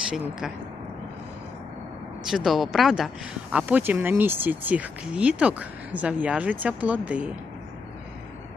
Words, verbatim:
Чудово, правда? А потім на місці цих квіток зав'яжуться плоди.